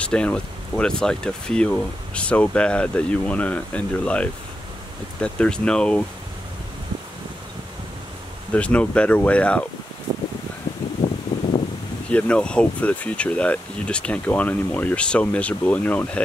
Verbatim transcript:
understand what, what it's like to feel so bad that you want to end your life. Like that there's no, there's no better way out. You have no hope for the future, that you just can't go on anymore. You're so miserable in your own head.